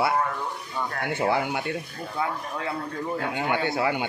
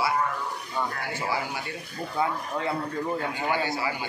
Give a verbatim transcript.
Pak, ah. Ini soal mati tuh? Bukan, oh yang dulu yang, yang mati soal mati.